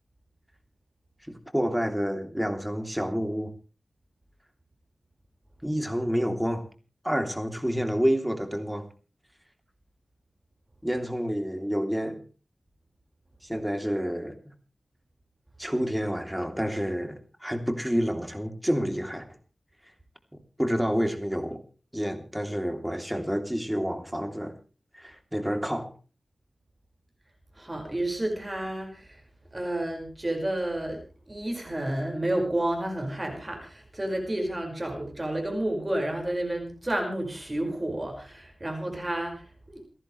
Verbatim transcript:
是个破败的两层小木屋，一层没有光，二层出现了微弱的灯光，烟囱里有烟。现在是秋天晚上，但是还不至于冷成这么厉害。不知道为什么有烟，但是我选择继续往房子那边靠。好，于是他，呃，觉得一层没有光，他很害怕，就在地上找找了一个木棍，然后在那边钻木取火，然后他